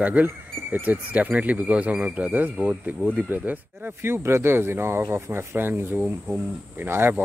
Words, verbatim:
struggle. It's it's definitely because of my brothers, both the, both the brothers. There are a few brothers, you know, of, of my friends whom whom you know I have